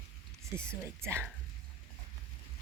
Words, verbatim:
สวยๆจ้ะ